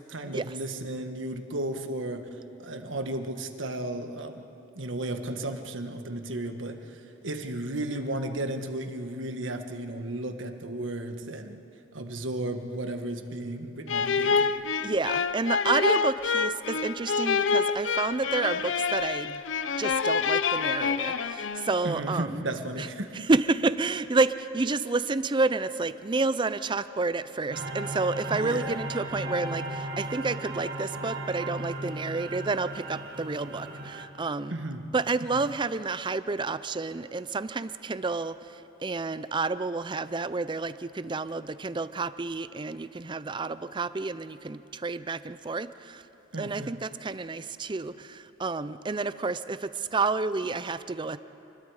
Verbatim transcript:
time yes. of listen, you would go for an audiobook style, uh, you know, way of consumption of the material. But if you really want to get into it, you really have to, you know, look at the words and absorb whatever is being written on the page. Yeah, and the audiobook piece is interesting because I found that there are books that I just don't like the narrator. So um, that's funny. Like you just listen to it and it's like nails on a chalkboard at first. And so if I really get into a point where I'm like, I think I could like this book, but I don't like the narrator, then I'll pick up the real book. Um, mm-hmm. But I love having the hybrid option, and sometimes Kindle and Audible will have that where they're like, you can download the Kindle copy and you can have the Audible copy, and then you can trade back and forth. Mm-hmm. And I think that's kind of nice too. Um, and then of course, if it's scholarly, I have to go with